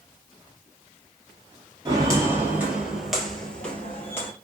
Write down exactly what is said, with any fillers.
(no speech)